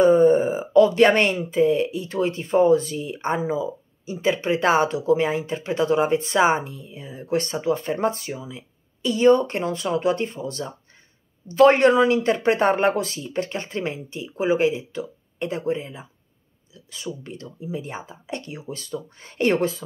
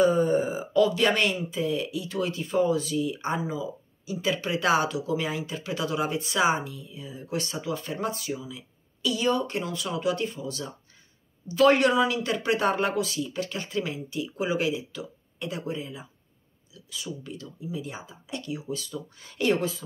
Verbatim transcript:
Uh, ovviamente i tuoi tifosi hanno interpretato come ha interpretato Ravezzani eh, questa tua affermazione. Io, che non sono tua tifosa, voglio non interpretarla così, perché altrimenti quello che hai detto è da querela subito, immediata, e io questo, e io questo